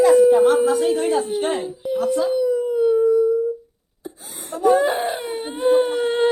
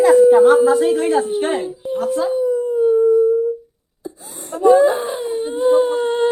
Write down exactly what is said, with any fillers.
Maaf, nasıl iyi nasıl işte? Atsan?